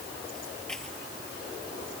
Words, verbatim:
(no speech)